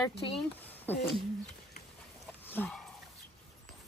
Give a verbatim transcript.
thirteen.